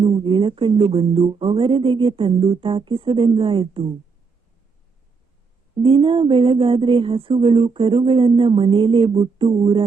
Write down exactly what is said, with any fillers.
ಎಳಕೊಂಡು ಬಂದು ಅವರೆದೆಗೆ ತಂದು ತಾಕಿಸದಂಗಾಯಿತು. ದಿನ ಬೆಳಗಾದ್ರೆ ಹಸುಗಳು ಕರುಗಳನ್ನ ಮನೇಲೆ ಬಿಟ್ಟು ಊರ